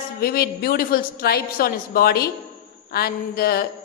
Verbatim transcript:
vivid beautiful stripes on his body, and uh,